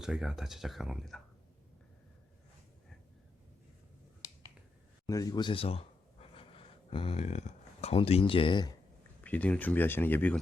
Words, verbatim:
저희가 다 제작한 겁니다. 오늘 이곳에서 어, 강원도 인제에 비딩을 준비하시는 예비군